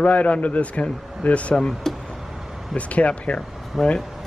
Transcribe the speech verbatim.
right under this kind of, this um this cap here, right?